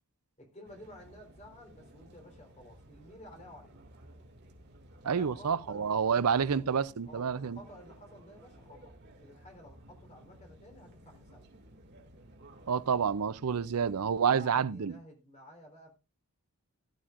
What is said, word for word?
الكلمه دي مع انها تزعل بس وانت يا باشا خلاص الميري عليها وعليك. ايوه صح، هو هو يبقى عليك انت بس، انت اه مالك انت. الخطا اللي حصل ده يا باشا خطا، الحاجه لو اتحطت على المكنه تاني هتدفع حسابها. اه طبعا، ما هو شغل زياده، هو عايز يعدل. يجاهد معايا بقى